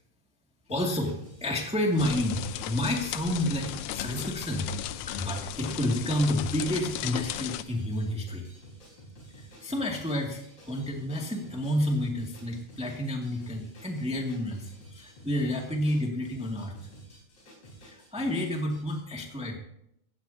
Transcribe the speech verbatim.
Also, asteroid mining might sound like science fiction, but it could become the biggest industry in human history. Some asteroids contain massive amounts of metals like platinum, nickel, and rare minerals we are rapidly depleting on Earth. I read about one asteroid